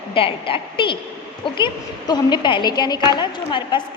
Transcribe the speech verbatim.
Delta T. Okay, तो हमने पहले क्या निकाला, जो हमारे पास